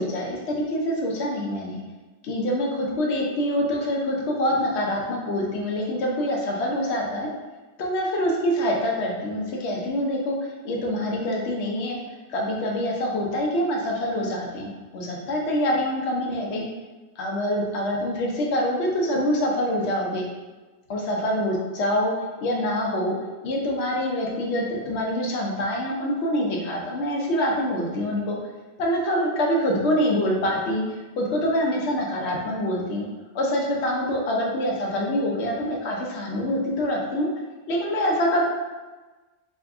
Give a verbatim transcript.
सोचा, इस तरीके से सोचा नहीं मैंने कि जब मैं खुद को देखती हूँ तो फिर खुद को बहुत नकारात्मक बोलती हूँ, लेकिन जब कोई असफल हो जाता है तो मैं फिर उसकी सहायता करती हूँ, उनसे कहती हूँ देखो ये तुम्हारी गलती नहीं है, कभी कभी ऐसा होता है कि हम असफल हो जाते हैं, हो सकता है तैयारी में कमी रह गई, अगर अगर तुम फिर से करोगे तो ज़रूर सफल हो जाओगे, और सफल हो जाओ या ना हो ये तुम्हारी व्यक्तिगत तुम्हारी जो क्षमताएं हैं उनको नहीं दिखाता। मैं ऐसी बातें बोलती हूँ उनको, पर मैं कभी कभी खुद को नहीं बोल पाती, खुद को तो मैं हमेशा नकारात्मक बोलती हूँ। और सच बताऊँ तो अगर कोई असफल भी हो गया तो मैं काफ़ी सहानुभूति तो रखती हूँ, लेकिन मैं ऐसा कब